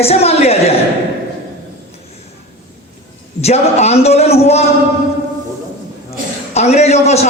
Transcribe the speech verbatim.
कैसे मान लिया जाए? जब आंदोलन हुआ, अंग्रेजों का